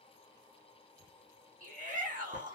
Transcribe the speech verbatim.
Yeah!